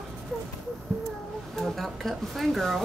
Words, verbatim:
How about cutting finger off?